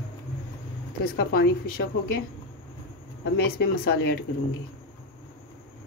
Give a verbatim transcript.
तो इसका पानी खुशक हो गया। अब मैं इसमें मसाले ऐड करूँगी।